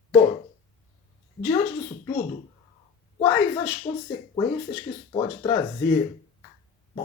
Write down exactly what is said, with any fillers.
Bom, diante disso tudo, quais as consequências que isso pode trazer? Bom,